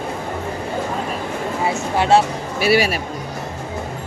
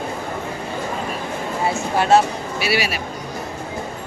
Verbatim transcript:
Ice vada, very venerable.